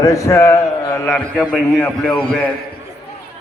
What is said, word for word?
बऱ्याचशा लाडक्या बहिणी आपल्या उभ्या आहेत.